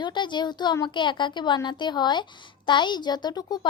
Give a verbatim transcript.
ভিডিওটা যেহেতু আমাকে একাকে বানাতে হয় তাই যতটুকু